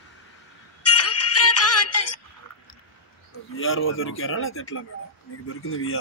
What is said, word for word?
VRO దొరికారా లేకపోతే ఎట్లా మేడం? మీకు దొరికింది విఆర్